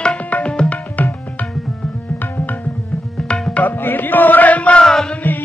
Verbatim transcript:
ਪਤੀ ਤੋਰੇ ਮਾਲਨੀ